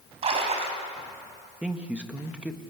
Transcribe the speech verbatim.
Think he's going to get